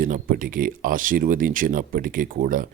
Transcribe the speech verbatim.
ఇచ్చినప్పటికీ ఆశీర్వదించినప్పటికీ కూడా